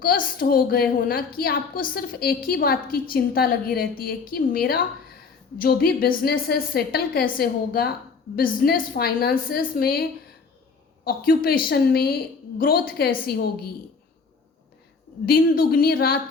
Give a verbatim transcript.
कष्ट हो गए हो ना कि आपको सिर्फ एक ही बात की चिंता लगी रहती है कि मेरा जो भी बिजनेस है सेटल कैसे होगा, बिजनेस फाइनेंसेस में, ऑक्यूपेशन में ग्रोथ कैसी होगी, दिन दुगनी रात